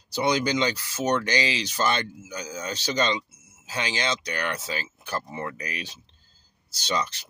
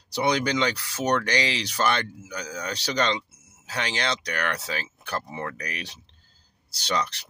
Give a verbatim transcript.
It's only been like four days, five. I still got to hang out there, I think, a couple more days. It sucks.